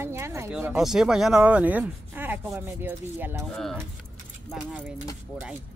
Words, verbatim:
Mañana. ¿O sí, mañana va a venir? Ah, como a mediodía, a la una. Ah. Van a venir por ahí.